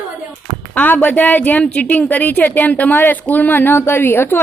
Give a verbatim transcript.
આ બધાએ જેમ ચીટિંગ કરી છે તેમ તમારે સ્કૂલમાં ન કરવી. અથવા